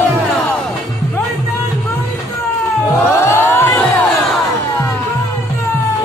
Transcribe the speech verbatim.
(no speech)